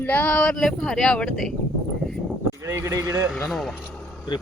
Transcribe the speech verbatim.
लय भारी आवडते. इकडे इकडे इकडे